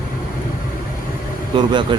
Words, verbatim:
करूया